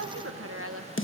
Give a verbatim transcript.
Paper cutter I left.